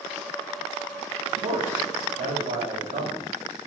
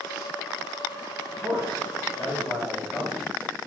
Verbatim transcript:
That is why I